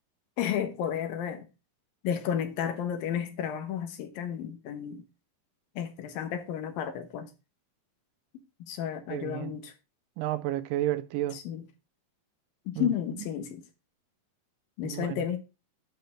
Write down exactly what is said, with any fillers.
eh, poder eh, desconectar cuando tienes trabajos así tan, tan estresantes por una parte, pues eso Qué ayuda bien. mucho. No, pero qué divertido. Sí, Mm, sí, sí, sí. Eso del bueno, tenis.